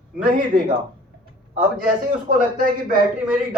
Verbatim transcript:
नहीं देगा। अब जैसे ही उसको लगता है कि बैटरी मेरी